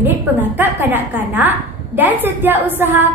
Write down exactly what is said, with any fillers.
Unit Pengangkat Kanak-kanak dan Setiausaha